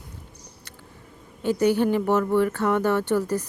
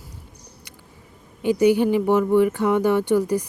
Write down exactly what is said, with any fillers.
এই তো এখানে বর বউয়ের খাওয়া দাওয়া চলতেছে।